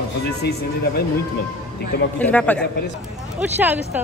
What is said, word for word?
Vou fazer seiscentos ainda vai muito, mano. Tem que tomar cuidado. Ele vai pagar. O Thiago está